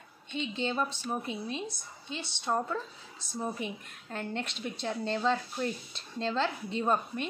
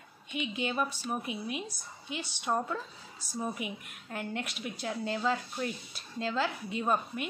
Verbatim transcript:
He gave up smoking means he stopped smoking. And next picture, never quit. Never give up means